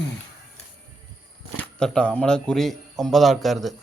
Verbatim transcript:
തട്ടോ നമ്മളെ കുറി ഒമ്പത് ആൾക്കാരത്.